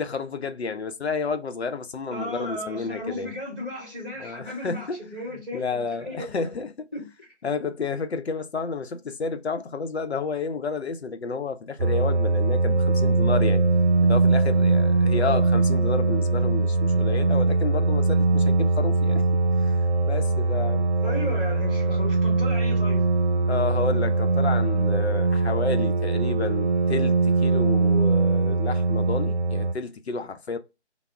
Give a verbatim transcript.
يا خروف بجد يعني، بس لأ هي وجبة صغيرة بس هم مجرد آه، مسمينها كده خروف يعني. بجد محشي زي آه. الحمام المحشي فاهم، شايف لا، لا، متخيّل. أنا كنت يعني فاكر كده، بس طبعًا لمّا شُفت السعر بتاعه قُلت خلاص بقى ده هو إيه مجرد اسم، لكن هو في الآخر هي وجبة لأن هي كانت بخمسين دينار يعني، اللي هو في الآخر هي آه بخمسين دينار بالنسبة لهم مش مش قليلة، ولكن برضه ما زالت مش هتجيب خروف يعني. بس ف أيوه يعني مش خروف، كان طالع إيه طيب؟ آه هاقول لك، كان طالع عن حوالي تقريبًا تِلت كيلو لحمة ضاني، يعني تِلت كيلو حرفيًا